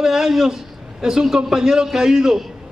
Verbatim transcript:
años es un compañero caído.